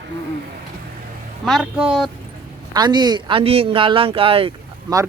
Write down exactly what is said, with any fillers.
Mm-mm. Marco ani ani ngalang kay Marco